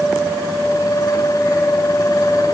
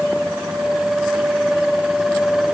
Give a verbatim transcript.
(no speech)